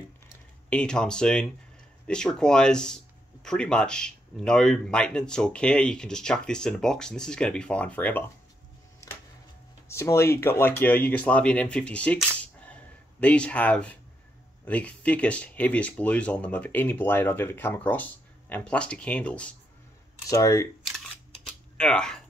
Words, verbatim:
anytime soon. This requires pretty much no maintenance or care. You can just chuck this in a box and this is going to be fine forever. Similarly, you've got like your Yugoslavian M fifty-six. These have the thickest, heaviest blues on them of any blade I've ever come across, and plastic handles. So, uh,